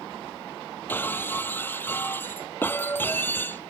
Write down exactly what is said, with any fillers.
(no speech)